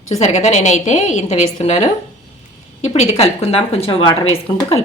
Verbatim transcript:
చూసారు కదా, నేనైతే ఇంత వేస్తున్నాను. ఇప్పుడు ఇది కలుపుకుందాం, కొంచెం వాటర్ వేసుకుంటూ కలుపు